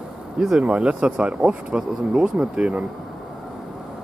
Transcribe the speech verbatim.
Die sehen wir in letzter Zeit oft. Was ist denn los mit denen?